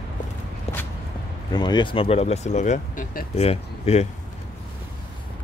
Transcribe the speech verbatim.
Yeah, man. Yes, my brother. Bless you, love, yeah? Yeah, yeah.